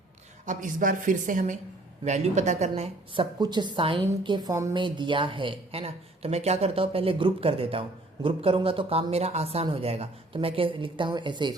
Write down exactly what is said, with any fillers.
अब इस बार फिर से हमें वैल्यू पता करना है, सब कुछ साइन के फॉर्म में दिया है है ना। तो मैं क्या करता हूँ, पहले ग्रुप कर देता हूँ, ग्रुप करूँगा तो काम मेरा आसान हो जाएगा। तो मैं क्या लिखता हूँ ऐसे,